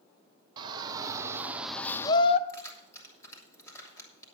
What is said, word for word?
(no speech)